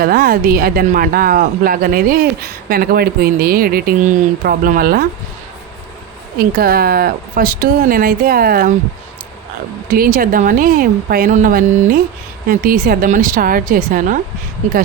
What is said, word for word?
కదా, అది అదనమాట బ్లాగ్ అనేది వెనకబడిపోయింది ఎడిటింగ్ ప్రాబ్లం వల్ల. ఇంకా ఫస్ట్ నేనైతే క్లీన్ చేద్దామని పైన ఉన్నవన్నీ తీసేద్దామని స్టార్ట్ చేశాను. ఇంకా